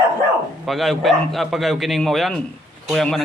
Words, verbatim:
Pagayo pen uh, pagayo kining mao yan. Kuyang man